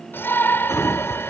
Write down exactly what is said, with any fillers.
(no speech)